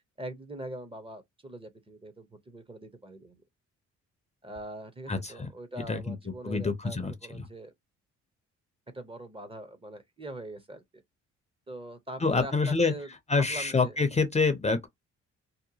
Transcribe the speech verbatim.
এক দুই দিন আগে আমার বাবা চলে যায় পৃথিবী থেকে। তো ভর্তি পরীক্ষাটা দিতে পারিনি আমি। আ ঠিক আছে? তো আচ্ছা, ওইটা এটা আমার কিন্তু জীবনের খুবই একটা মনে দুঃখজনক ছিল। করেন যে একটা বড় বাধা মানে ইয়ে হয়ে গেছে আরকি। তো তো তারপরে আপনার আস্তে, আসলে আস্তে আ ভাবলাম যে শখের ক্ষেত্রে ব্যাক